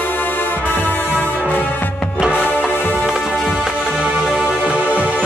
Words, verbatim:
(no speech)